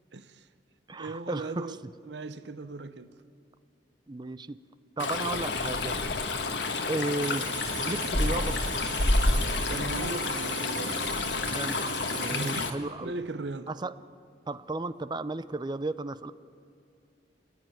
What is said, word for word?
يلا ماشي. ماشي كده، دورك انت. ماشي. طب انا هقول لك حاجه. إيه... ليك في الرياضه؟ جميل جدا. ماشي، حلو قوي. ملك الرياضة. أسأل. طب طالما انت بقى ملك الرياضيات، انا اسالك